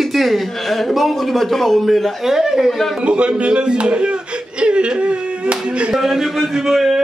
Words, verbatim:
Bon, tu vas te remettre là. Eh,